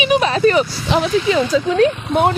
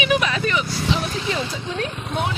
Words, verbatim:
किन भएको थियो अब चाहिँ के हुन्छ कुनी